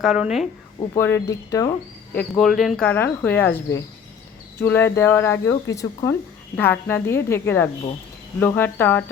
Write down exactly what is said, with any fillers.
কারণে উপরের দিকটাও এক গোল্ডেন কালার হয়ে আসবে। চুলায় দেওয়ার আগেও কিছুক্ষণ ঢাকনা দিয়ে ঢেকে রাখবো। লোহার তাওয়াটা